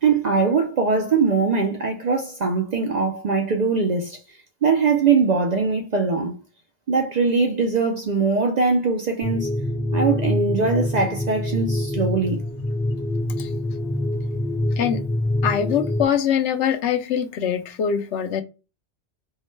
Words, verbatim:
And I would pause the moment I cross something off my to do list that has been bothering me for long. That relief deserves more than two seconds. I would enjoy the satisfaction slowly. And I would pause whenever I feel grateful for the